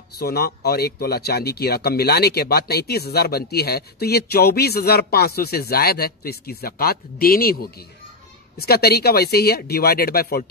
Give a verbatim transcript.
सोना और एक तोला चांदी की रकम मिलाने के बाद तैंतीस हजार बनती है, तो ये चौबीस हजार पांच सौ से जायद है, तो इसकी ज़कात देनी होगी। इसका तरीका वैसे ही है, डिवाइडेड बाय फोर्टी